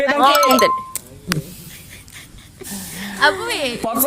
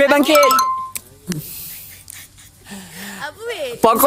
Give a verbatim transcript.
bangkit. Apa weh?